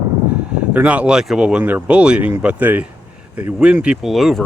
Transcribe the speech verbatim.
they're not likable when they're bullying, but they they win people over.